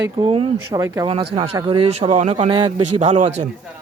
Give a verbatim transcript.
আসসালামু আলাইকুম, সবাই কেমন আছেন? আশা করি সবাই অনেক অনেক বেশি ভালো আছেন।